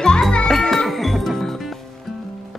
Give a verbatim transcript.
Bye bye.